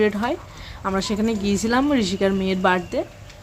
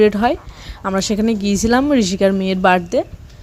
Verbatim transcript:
হয়। আমরা সেখানে গিয়েছিলাম ঋষিকার মেয়ের বার্থডে।